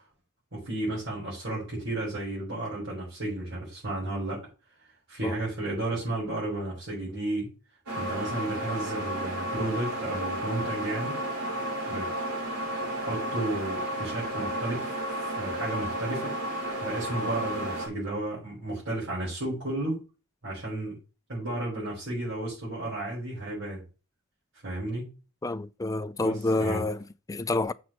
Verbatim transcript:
وفي مثلا أسرار كتيرة زي البقرة البنفسجي، مش عارف تسمع عنها ولا لأ. في اه. حاجة في الإدارة اسمها البقرة البنفسجي دي. أنت مثلا بتنزل برودكت أو منتج يعني، بتحطه بشكل مختلف في حاجة مختلفة، ده اسمه البقرة البنفسجي. ده هو مختلف عن السوق كله، عشان البقرة البنفسجي لو وسط بقرة عادي هيبان. فاهمني؟ فاهمك. آه، طب بس يعني آه، انت لو